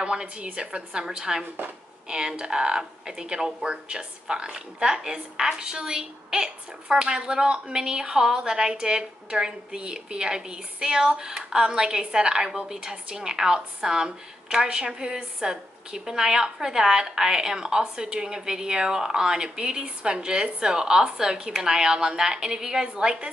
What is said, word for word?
I wanted to use it for the summertime, and uh, I think it'll work just fine. That is actually it for my little mini haul that I did during the V I B sale. Um, like I said, I will be testing out some dry shampoos, so keep an eye out for that. I am also doing a video on beauty sponges, so also keep an eye out on that. And if you guys like this